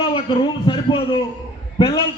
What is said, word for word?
ఒక రూమ్ సరిపోదు, పిల్లలు